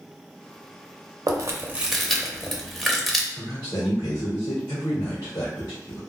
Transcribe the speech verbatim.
Perhaps then he pays a visit every night to that particular